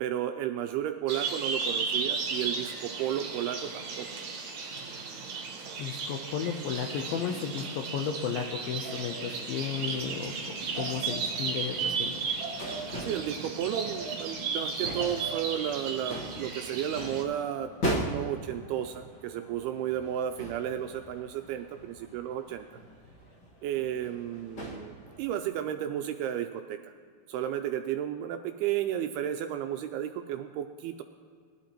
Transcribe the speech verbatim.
pero el mazurek polaco no lo conocía y el disco polo polaco tampoco. Disco polo polaco, ¿y cómo es el disco polo polaco? ¿Qué instrumentos tiene o cómo se distingue de otros géneros? Sí, el disco polo, más que todo fue la, la, lo que sería la moda techno ochentosa, que se puso muy de moda a finales de los años setenta, principios de los ochenta. Eh, y básicamente es música de discoteca, solamente que tiene una pequeña diferencia con la música disco, que es un poquito